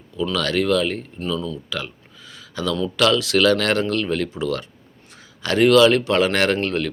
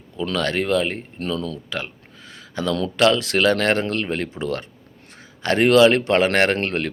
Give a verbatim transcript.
ஒன்று அறிவாளி, இன்னொன்று முட்டாள். அந்த முட்டாள் சில நேரங்களில் வெளிப்படுவார், அறிவாளி பல நேரங்களில் வெளி